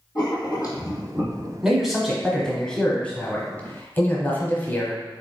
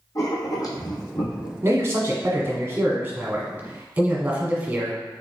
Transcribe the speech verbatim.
Know your subject better than your hearers, however, and you have nothing to fear.